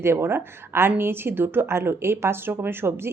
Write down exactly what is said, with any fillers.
দেবো না। আর নিয়েছি দুটো আলু। এই পাঁচ রকমের সবজি